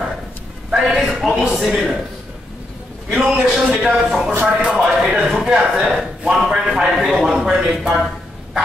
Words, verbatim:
তাই it is almost similar. Elongation যেটা সম্প্রসারিত হয় এটা জুটে আছে one point five থেকে one point eight, but